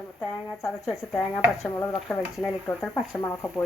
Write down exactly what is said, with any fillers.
തേങ്ങ ചതച്ച് വെച്ച് തേങ്ങ പച്ചമുളക് ഇതൊക്കെ വെളിച്ചെണ്ണയിൽ ഇട്ട് കൊടുത്താൽ പച്ചമുളകൊക്കെ പോയി